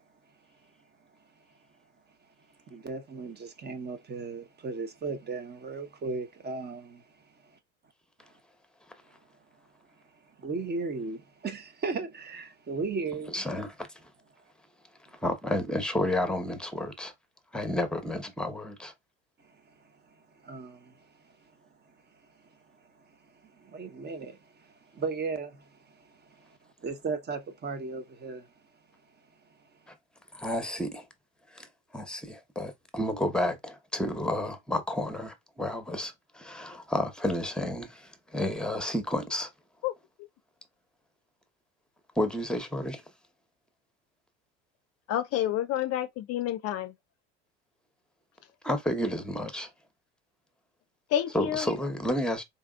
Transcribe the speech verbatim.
He definitely just came up here, put his foot down real quick. Um, we hear you. We hear you. Same. Oh, and, and shorty, I don't mince words. I never mince my words. Um, wait a minute. But yeah, it's that type of party over here. I see. I see. But I'm going to go back to uh, my corner where I was uh, finishing a uh, sequence. What'd you say, shorty? Okay, we're going back to demon time. I figured as much. Thank so, you. So let, let me ask